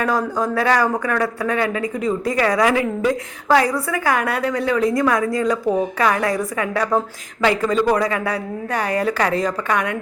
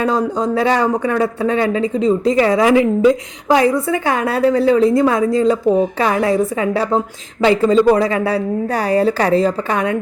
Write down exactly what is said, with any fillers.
ഒന്നര ആകുമ്പോഴേക്കും അവിടെ എത്തണം, രണ്ടണിക്ക് ഡ്യൂട്ടി കയറാനുണ്ട്. അപ്പോൾ ഐറൂസിനെ കാണാതെ മെല്ലെ ഒളിഞ്ഞ് മറിഞ്ഞുള്ള പോക്കാണ്. ഐറൂസ് കണ്ട അപ്പം ബൈക്ക് മേൽ പോകണ കണ്ട എന്തായാലും കരയും. അപ്പോൾ കാണാൻ